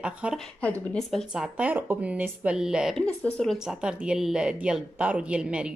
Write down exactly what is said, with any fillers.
اخر. هادو بالنسبه للتعطير. وبالنسبه ل... بالنسبه للتعطير ديال ديال الدار وديال الماريو